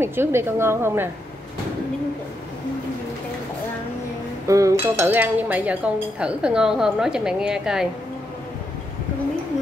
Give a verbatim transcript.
Trước đi coi ngon không nè. Ừ, cô tự ăn nhưng mà giờ con thử coi ngon không, nói cho mẹ nghe coi.